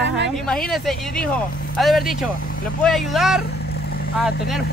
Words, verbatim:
Ajá. Imagínense, y dijo, ha de haber dicho, le puede ayudar a tener